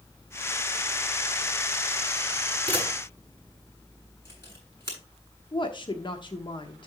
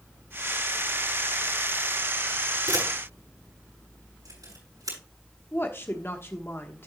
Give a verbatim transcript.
What should not you mind?